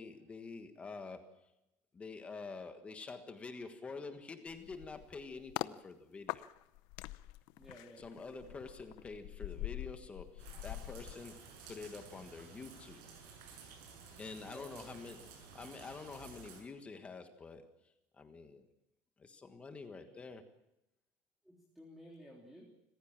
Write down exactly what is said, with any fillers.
they uh they uh they shot the video for them. He they did not pay anything for the video. Yeah, yeah, Some yeah. other person paid for the video, so that person put it up on their YouTube. And I don't know how many I mean I don't know how many views it has, but I mean it's some money right there. It's two million views.